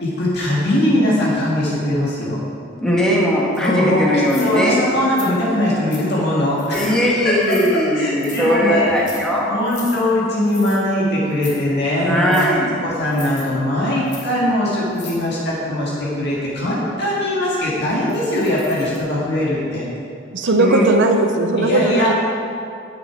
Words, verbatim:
行くたびに皆さん歓迎してくれますよ。ね、もう初めてのようにね。その顔なんか見たくない人もいると思うの。いえいえいえいえ、そうではないよ。本当うちに招いてくれてね。はい。お子さんなんかも毎回もお食事の支度もしてくれて、簡単に言いますけど大変ですよ、やっぱり人が増えるって。そんなことないですよ。いやいや。